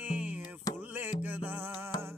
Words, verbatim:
ఫుల్లే కదా.